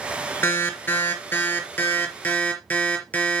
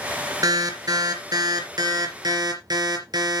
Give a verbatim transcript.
(no speech)